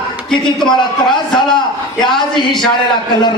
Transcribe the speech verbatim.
किती तुम्हाला त्रास झाला, आज ही शाळेला कलर